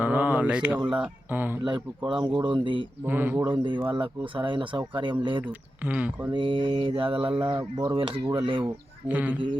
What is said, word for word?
విషయంలో ఇలా ఇప్పుడు కుళం కూడా ఉంది, బోర్ కూడా ఉంది, వాళ్ళకు సరైన సౌకర్యం లేదు. కొన్ని జాగాలల్లో బోర్వెల్స్ కూడా లేవు నీటికి.